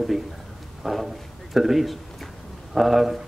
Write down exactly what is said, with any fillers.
be um, تدريس. Uh,